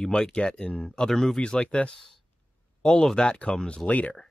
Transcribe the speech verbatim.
you might get in other movies like this. All of that comes later.